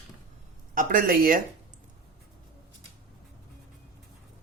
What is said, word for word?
આપણે લઈએ